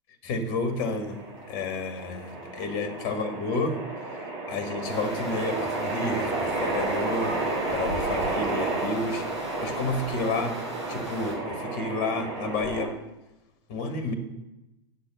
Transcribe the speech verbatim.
Sempre voltando. É, ele é de Salvador, a gente volta e meia para Rio, para Salvador, para ver família e amigos. Mas como eu fiquei lá, tipo, eu fiquei lá na Bahia um ano e meio.